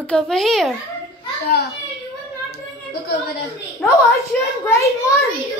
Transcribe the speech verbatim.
Look over here. Yeah. Look over there. No, I should grade one.